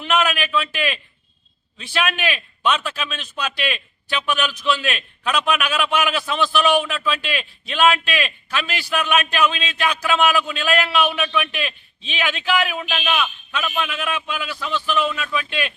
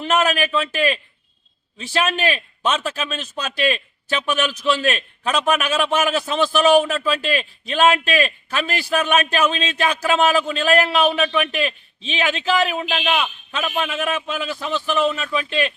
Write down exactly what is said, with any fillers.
ఉన్నాడనేటువంటి విషయాన్ని భారత communist party చెప్పదలుచుకుంది. కడప నగరపాలక సంస్థలో ఉన్నటువంటి ఇలాంటి కమిషనర్ లాంటి అవినీతి అక్రమాలకు నిలయంగా ఉన్నటువంటి ఈ అధికారి ఉండగా కడప నగరపాలక సంస్థలో ఉన్నటువంటి